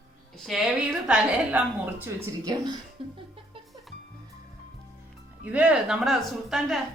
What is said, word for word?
Shave ചെയ്ത് തലയെല്ലാം മുറിച്ചു വെച്ചിരിക്കുകയാണ്. ഇത് നമ്മുടെ സുൽത്താന്റെ